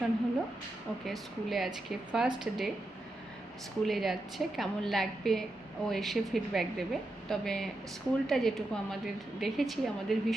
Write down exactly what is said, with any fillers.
হলো ওকে স্কুলে আজকে ফার্স্ট ডে, স্কুলে যাচ্ছে, কেমন লাগবে ও এসে ফিডব্যাক দেবে। তবে স্কুলটা যেটুকু আমাদের দেখেছি আমাদের